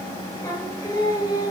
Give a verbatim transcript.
(no speech)